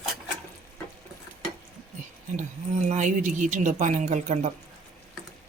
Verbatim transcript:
നന്നായി ഉരുകിയിട്ടുണ്ട് പനം കൽക്കണ്ടം.